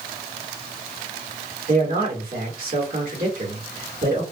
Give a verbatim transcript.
They are not, in fact, self-contradictory, but